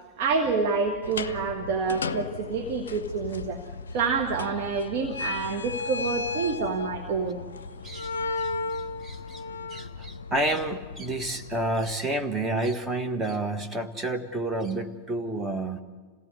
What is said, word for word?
I like to have the flexibility to change plans on a whim and discover things on my own. I am this uh, same way. I find uh, structured tour a bit too uh,